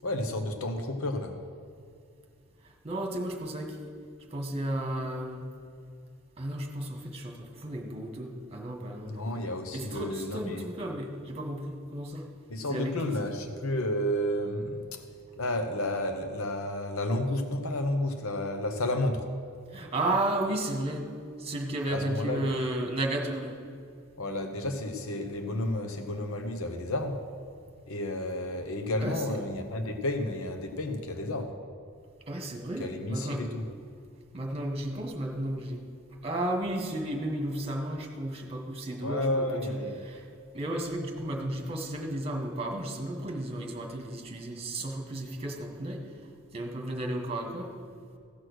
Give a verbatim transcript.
Ouais, les sortes de Stormtroopers là. Non, tu sais, moi je pensais à qui? Je pensais à. Ah non, je pense en fait, je suis en train de confondre avec Boruto. Ah non, pas là. Non, il y a aussi. Et c'est trop de Stormtroopers, mais j'ai pas compris. Comment ça? Les sortes de clones là, je sais plus. Euh... Là, la, la, la langouste, non pas la langouste, la, la salamandre. Ah oui, c'est vrai. Celui qui avait attaqué euh, Nagato. Voilà, déjà, c'est, c'est les bonhommes, ces bonhommes à lui, ils avaient des armes. Et, euh, et également, ouais, il y a un des Pain, il y a un des Pain qui a des armes. Ouais, c'est vrai. Qui a les missiles et tout. Maintenant que j'y pense, maintenant que j'y. Ah oui, celui, même il ouvre sa main, je crois, je sais pas où c'est doigts, ouais, je sais pas quoi. Mais ouais, c'est vrai que du coup, maintenant que j'y pense, s'ils avaient des armes auparavant, je sais même pas pourquoi ils ont, ils ont arrêté de les utiliser. C'est cent fois plus efficace qu'un kunai. Il n'y a même pas besoin d'aller au corps à corps.